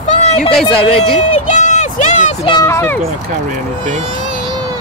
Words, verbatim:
Finally! You guys are ready? Yes, yes, yes! Not carry anything.